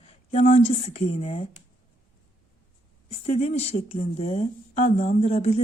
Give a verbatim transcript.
Yalancı sık iğne istediğimiz şeklinde adlandırabiliriz.